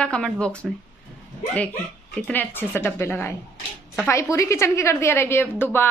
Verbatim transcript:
Comment box में। देखिए कितने अच्छे से डब्बे लगाए, सफाई पूरी किचन की कर दिया। रही दुबा